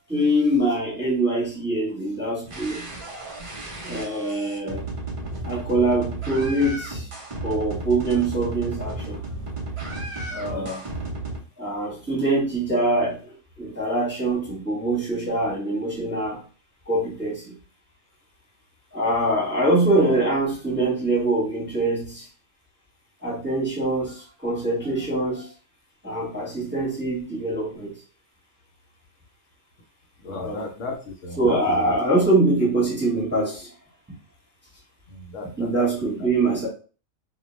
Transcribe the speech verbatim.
During my N Y S C years in that school, uh, I collaborate for problem solving action. Uh, uh, Student teacher interaction to promote social and emotional competency. Uh, I also enhance student level of interest, attentions, concentrations, and persistency development. Wow, that, that is um, So uh, that is I I also make a positive impact that, in that that school that during my service.